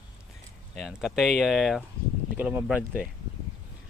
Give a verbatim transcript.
Ayan, Cathay, uh, hindi ko lang ma-brand ito eh.